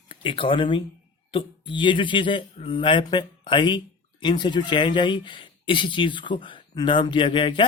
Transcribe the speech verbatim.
Economy. तो ये जो चीज़ है लाइफ में आई, इनसे जो चेंज आई, इसी चीज़ को नाम दिया गया क्या?